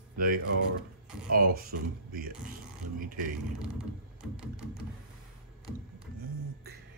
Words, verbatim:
They are awesome bits, let me tell you. Okay.